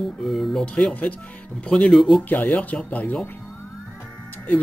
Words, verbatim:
euh, l'entrée en fait. Donc prenez le Hawk Carrier, tiens par exemple.